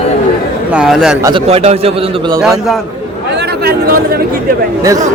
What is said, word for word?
না হলে আর আচ্ছা কয়টা হয়েছে পর্যন্ত বেলাল ভাই?